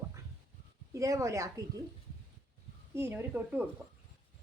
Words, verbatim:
ഇതേപോലെ ആക്കിയിട്ട് ഇതിനൊരു കെട്ട് കൊടുക്കും.